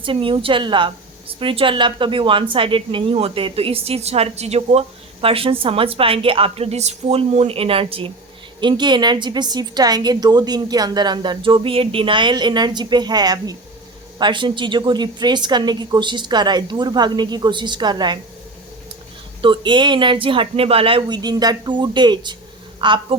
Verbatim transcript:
से म्यूचुअल लाभ, स्पिरिचुअल लाभ कभी वन साइडेड नहीं होते। तो इस चीज़ हर चीज़ों को पर्सन समझ पाएंगे after this full moon energy. इनकी एनर्जी पे शिफ्ट आएंगे दो दिन के अंदर अंदर। जो भी ये डिनाइल एनर्जी पे है अभी, पर्सन चीज़ों को रिप्रेस करने की कोशिश कर रहा है, दूर भागने की कोशिश कर रहा है, तो ये एनर्जी हटने वाला है with in the two days. आपको